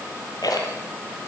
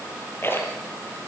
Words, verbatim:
(no speech)